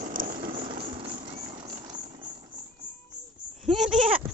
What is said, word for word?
Ini dia.